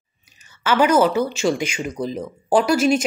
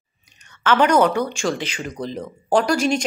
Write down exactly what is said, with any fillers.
আবারও অটো চলতে শুরু করলো। অটো যিনি